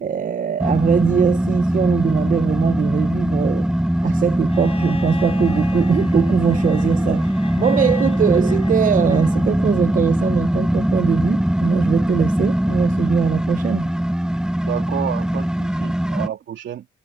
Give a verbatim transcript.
Euh, à vrai dire, si, si on nous demandait vraiment de revivre euh, à cette époque, je ne pense pas que beaucoup, beaucoup vont choisir ça. Bon, mais écoute, euh, c'était euh, très intéressant d'entendre ton point de vue. Moi, je vais te laisser. On se dit à la prochaine. D'accord, à la prochaine.